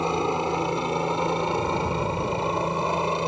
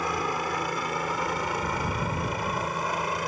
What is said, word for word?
(no speech)